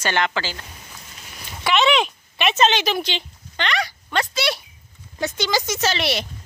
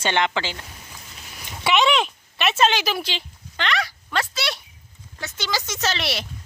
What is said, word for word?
चला आपण आहे ना. काय रे, काय चालू आहे तुमची? हा, मस्ती मस्ती मस्ती चालू आहे.